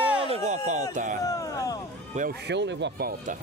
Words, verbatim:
Levar a falta. O Elchão levou a falta.